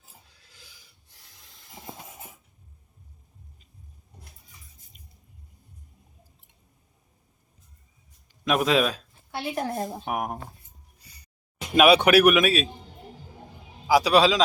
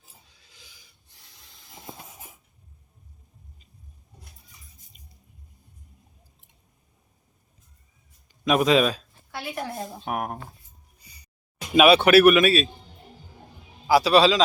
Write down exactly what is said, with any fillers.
না কোথায় যাবে? কালিটা যাবো। হ্যাঁ না খড়ি গুলো নাকি আতবে হলো না।